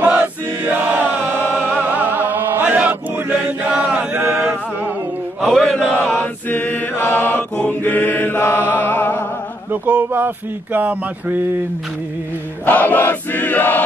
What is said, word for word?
Pasia ayakule nyalefu awela ansi akongela loko bafika mahlweni abasia